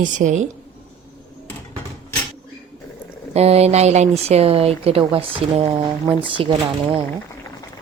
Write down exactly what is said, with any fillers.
एसे नायलायनोसै गोदौगासिनो मोनसिगोनानो